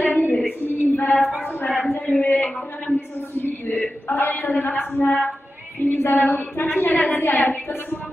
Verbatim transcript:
Qui va franchir la deuxième muette en première position suivie de Oriana Martina, puis nous avons Karina Lazé avec Cosmo